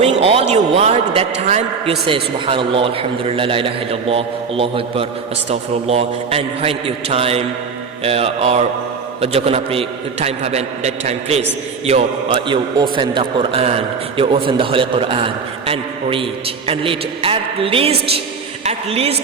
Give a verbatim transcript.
Doing all your work, that time you say Subhanallah, Alhamdulillah, La ilaha illallah, Allahu Akbar, Astaghfirullah. And when you time uh, or যখন আপনি time পাবেন, that time please you uh, you open the Quran, you open the Holy Quran and read and read at least at least